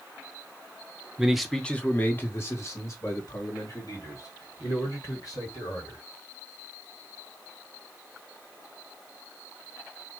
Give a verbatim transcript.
Many speeches were made to the citizens by the parliamentary leaders in order to excite their ardor.